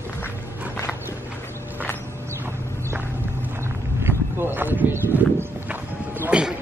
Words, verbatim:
Cool, I like